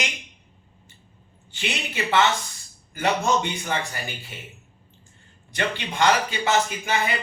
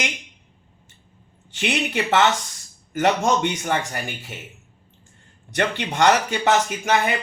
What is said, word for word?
चीन के पास लगभग बीस लाख सैनिक है, जबकि भारत के पास कितना है?